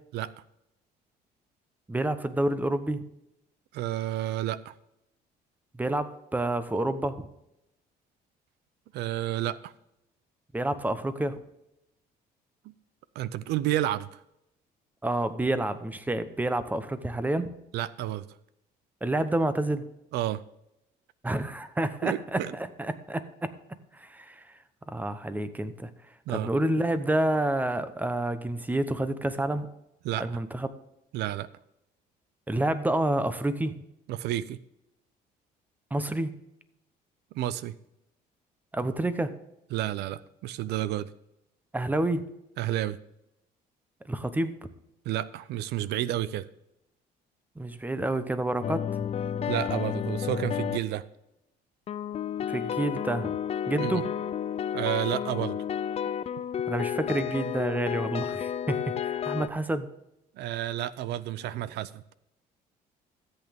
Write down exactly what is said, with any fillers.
لا. بيلعب في الدوري الأوروبي. آه لا. بيلعب آه، في أوروبا. آه لا. بيلعب في أفريقيا. انت بتقول بيلعب. اه بيلعب مش لاعب، بيلعب في أفريقيا حاليا. لا برضه. اللاعب ده معتزل. اه. اه عليك انت. طب اه. نقول اللاعب ده آه جنسيته خدت كأس عالم. لا. المنتخب. لا لا. اللاعب ده آه أفريقي. افريقي. مصري. مصري. أبو تريكة. لا لا لا مش للدرجة دي. أهلاوي. اهلاوي. الخطيب. لا مش مش بعيد قوي كده. مش بعيد قوي كده، بركات. لا برضه، بس هو كان في الجيل ده. في الجيل ده. جده. مم. آه لا برضه. انا مش فاكر الجيل ده يا غالي والله. احمد حسن. آه لا برضه مش احمد حسن.